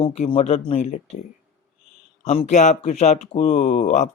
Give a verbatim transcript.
की मदद नहीं लेते। हम क्या आपके साथ को आप